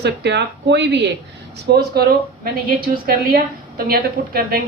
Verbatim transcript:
सकते हो आप कोई भी एक। सपोज करो मैंने ये चूज कर लिया तो हम यहाँ पे पुट कर देंगे